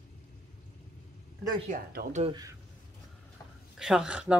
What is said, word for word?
Dus ja. Dat dus. Ik zag